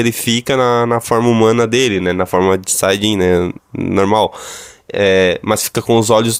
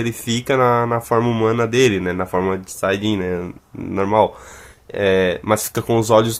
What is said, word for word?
ele fica na, na forma humana dele, né? Na forma de Saiyajin, né? Normal. É, mas fica com os olhos